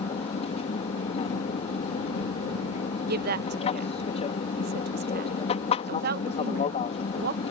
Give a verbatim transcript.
Give that to me. Switch up. Sit still. Have a mobile.